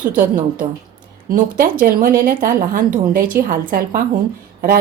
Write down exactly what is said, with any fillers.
सुचत नव्हतं. नुकत्याच जन्मलेल्या त्या लहान धोंड्याची हालचाल पाहून